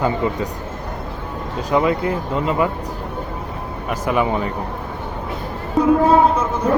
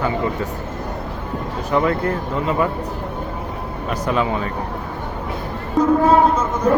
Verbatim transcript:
স্নান করতেছে। তো সবাইকে ধন্যবাদ, আসসালামু আলাইকুম।